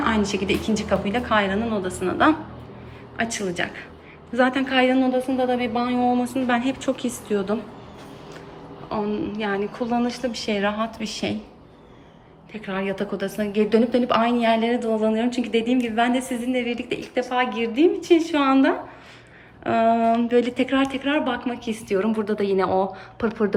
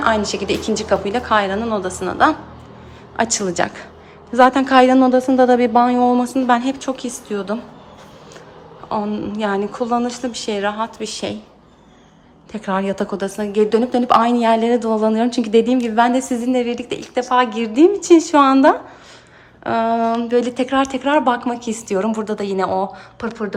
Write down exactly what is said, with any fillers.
Aynı şekilde ikinci kapıyla Kayra'nın odasına da açılacak. Zaten Kayra'nın odasında da bir banyo olmasını ben hep çok istiyordum. On, yani kullanışlı bir şey, rahat bir şey. Tekrar yatak odasına dönüp dönüp aynı yerlere dolanıyorum. Çünkü dediğim gibi ben de sizinle birlikte ilk defa girdiğim için şu anda böyle tekrar tekrar bakmak istiyorum. Burada da yine o pırpır